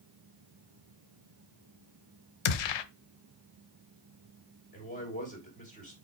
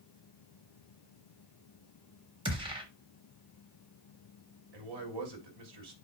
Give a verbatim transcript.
And why was it that Mister